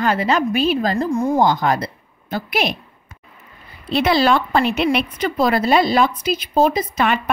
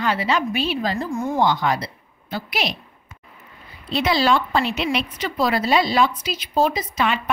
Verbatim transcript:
ஆகுதுன்னா பீட் வந்து மூவ் ஆகாது. ஓகே, இதை லாக் பண்ணிவிட்டு நெக்ஸ்ட்டு போகிறதுல லாக் ஸ்டிச் போட்டு ஸ்டார்ட்